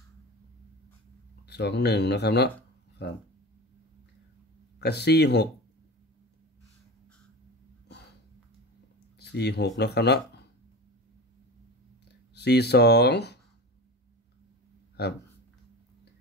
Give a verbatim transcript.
สองหนึ่งนะครับเนาะครับกับสี่หกสี่หกนะครับเนาะสี่สองครับ